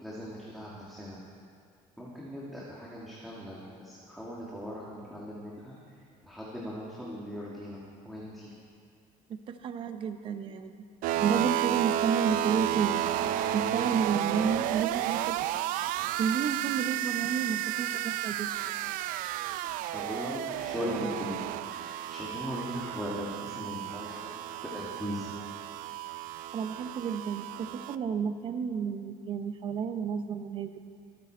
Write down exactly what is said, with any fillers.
لازم نشتغل نفسنا. ممكن نبدأ بحاجة مش كاملة بس نحاول نطورها ونتعلم منها لحد ما نوصل للي يرضينا. وانتي؟ متفقة معاك جدا يعني، برضه محتاجة نهتم بقوة المحتوى اللي بنعمله حاجات كتير، كلنا نكون بنكبر يعني مبسوطين في الرحلة دي. طب ايه رأيك في الشغل من البيت؟ شايفينه مريح ولا بتحس إن الحياة بتبقى كويس؟ أنا بحبه جدا، خصوصا لو المكان يعني حواليا منظم وهادي.